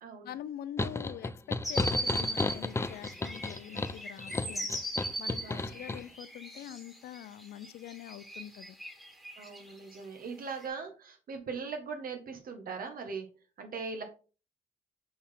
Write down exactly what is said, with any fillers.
అవును. మనం ముందు ఎక్స్‌పెక్ట్ చేయగలుగుతామండి. ఇది చేస్తాం జరిగినట్టు ఇది రావాలి అని. మనం మంచిగా వెళ్ళిపోతుంటే అంతా మంచిగానే అవుతుంటది. అవును. నిజమే. ఇట్లాగా మీ పిల్లలకి గూడా నేర్పిస్తుంటారా మరి? అంటే ఇలా